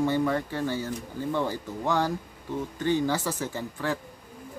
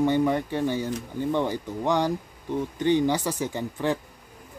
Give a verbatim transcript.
May marker na yan. Halimbawa ito, one, two, three, nasa second fret.